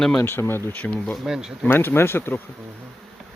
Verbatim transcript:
Не менше меду, чим у ба... Менше, менше, менше трохи? Угу.